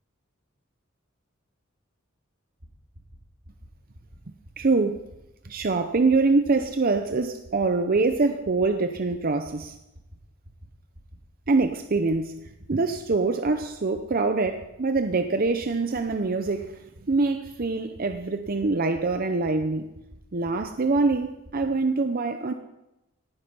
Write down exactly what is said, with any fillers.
True, shopping during festivals is always a whole different process and experience. The stores are so crowded, but the decorations and the music make feel everything lighter and lively. Last Diwali, I went to buy a